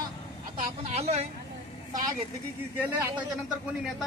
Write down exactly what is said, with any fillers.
आता आपण आलोय, सहा घेतले की गेले, आता त्याच्यानंतर कोणी नेता